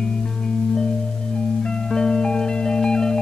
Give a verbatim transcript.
(no speech)